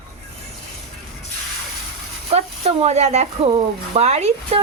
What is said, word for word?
কত মজা দেখো বাড়ির তো